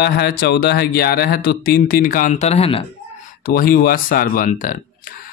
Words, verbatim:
है, चौदह है, ग्यारह है, तो तीन तीन का अंतर है ना, तो वही हुआ सार्वंतर।